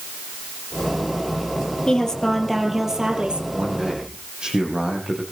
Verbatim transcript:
He has gone downhill sadly. One day, she arrived at a